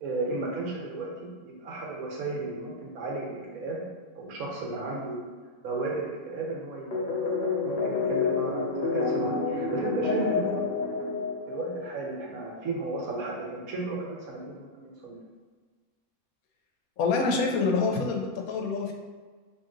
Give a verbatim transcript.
آه، إن ما كانش دلوقتي يبقى أحد الوسائل اللي ممكن تعالج الاكتئاب، أو الشخص اللي عنده بوادر اكتئاب، إن هو ي- ممكن يتكلم مع الذكاء الصناعي. بس أنت شايف إنه في الوقت الحالي اللي إحنا عارفين هو وصل لحد فين، شايف إنه كمان سنتين ممكن يوصل لفين؟ والله انا شايف ان لو هو فضل بالتطور اللي هو